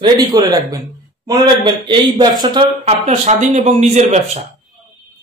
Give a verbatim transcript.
Ready করে রাখবেন। মনে রাখবেন এই ব্যবসাটার আপনার স্বাধীন এবং নিজের ব্যবসা।